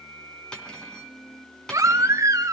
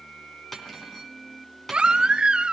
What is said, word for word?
(no speech)